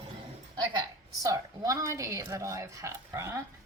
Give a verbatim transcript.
Okay, so one idea that I've had, right,